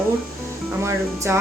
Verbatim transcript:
আমার যা